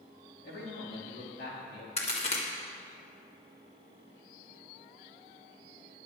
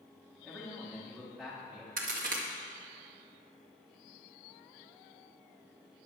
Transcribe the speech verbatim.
Every now and then you look back here.